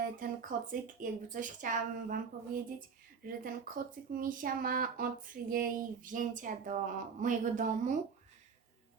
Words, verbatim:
ten kocyk, jakby coś chciałabym wam powiedzieć, że ten kocyk misia ma od jej wzięcia do mojego domu.